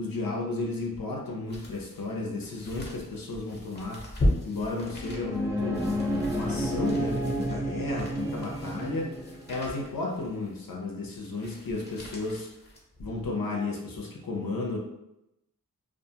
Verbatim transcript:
Os diálogos, eles importam muito para a história, as decisões que as pessoas vão tomar, embora não seja muito uma ação, muita guerra, muita batalha, elas importam muito, sabe? As decisões que as pessoas vão tomar ali, as pessoas que comandam